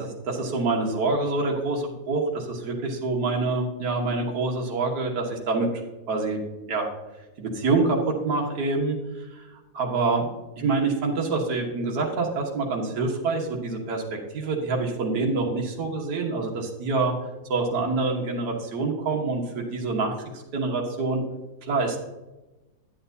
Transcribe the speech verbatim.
Das das ist so meine Sorge, so der große Bruch. Das ist wirklich so meine ja, meine große Sorge, dass ich damit quasi, ja, die Beziehung kaputt mache eben. Aber ich meine, ich fand das, was du eben gesagt hast, erst mal ganz hilfreich, so diese Perspektive, die habe ich von denen noch nicht so gesehen. Also, dass die ja so aus 'ner anderen Generation kommen und für die so Nachkriegsgeneration klar ist